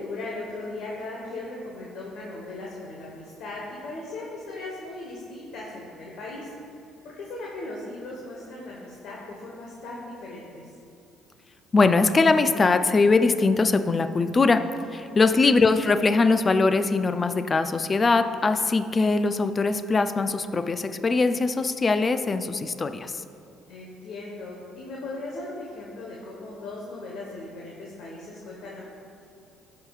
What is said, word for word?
lectura el otro día cada quien recomendó una novela sobre la amistad y parecían historias muy distintas en el país. ¿Por qué será que los libros muestran la amistad de formas tan diferentes? Bueno, es que la amistad se vive distinto según la cultura. Los libros reflejan los valores y normas de cada sociedad, así que los autores plasman sus propias experiencias sociales en sus historias. Entiendo. ¿Y me podrías dar un ejemplo de cómo dos novelas de diferentes países cuentan